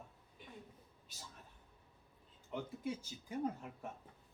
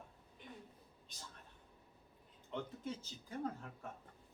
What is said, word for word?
이상하다. 어떻게 지탱을 할까?